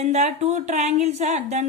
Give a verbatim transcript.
Then the two triangles are then